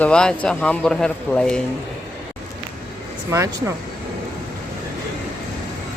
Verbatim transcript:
Називається гамбургер плейн. Смачно?